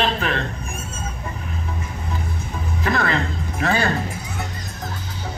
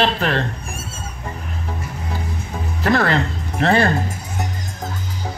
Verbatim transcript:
Come on, man. Right here.